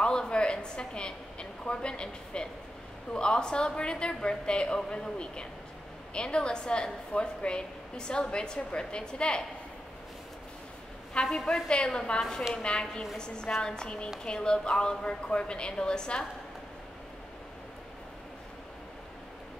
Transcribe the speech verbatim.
Oliver in second, and Corbin in fifth, who all celebrated their birthday over the weekend, and Alyssa in the fourth grade, who celebrates her birthday today. Happy birthday, Lavontre, Maggie, Missus Valentini, Caleb, Oliver, Corbin, and Alyssa.